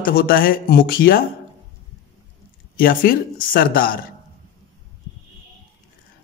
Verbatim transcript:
होता है मुखिया या फिर सरदार।